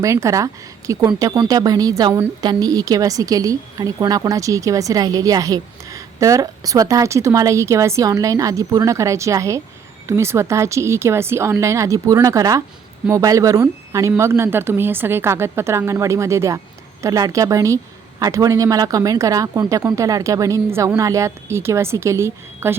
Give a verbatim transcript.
Comment करा की कोणत्या कोणत्या बहिणी जाऊन त्यांनी ई के वाय सी केली आणि कोणाकोणाची ई के वाय सी राहिलेली आहे। तर स्वतःची तुम्हाला ई के वाय सी ऑनलाईन आधी पूर्ण करायची आहे। तुम्ही स्वतःची ई के वाय सी ऑनलाईन आधी पूर्ण करा मोबाईलवरून आणि मग नंतर तुम्ही हे सगळे कागदपत्र अंगणवाडीमध्ये द्या। तर लाडक्या बहिणी आठवणीने मला कमेंट करा कोणत्या कोणत्या लाडक्या बहिणी जाऊन आल्यात, ई के वाय सी केली, कशा